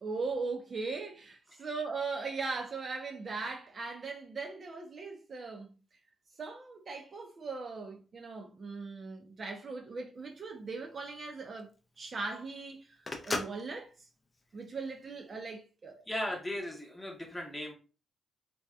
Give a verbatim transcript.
Oh, okay. So, uh, yeah. So, I mean that, and then then there was this um, some type of uh, you know um, dry fruit which which was they were calling as uh, shahi uh, walnuts, which were little uh, like uh, Yeah, there is you know, different name.